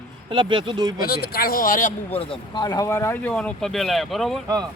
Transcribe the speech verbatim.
એટલે બે તો દોઈ પડશે કાલ સવારે આવવું પડે તમે કાલ સવારે આવી જવાનો તબેલા બરોબર હા